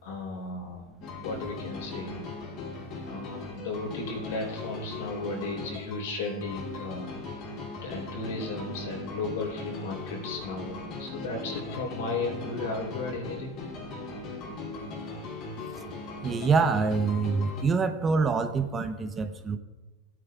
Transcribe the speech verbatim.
uh, what we can say, uh, the O T T platforms nowadays huge trending, uh, and tourism and global film markets now. So that's it from my end. Do you have to add anything? Yeah, I, you have told all the point is absolute.